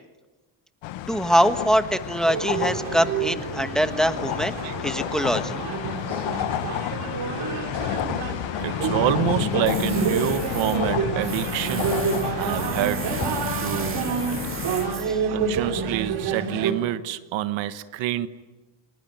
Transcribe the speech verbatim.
to how far technology has come in under the human physiology. It's almost like a new format addiction. I've had to consciously set limits on my screen